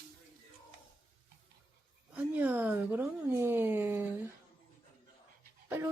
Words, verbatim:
아니야, 왜 그러니?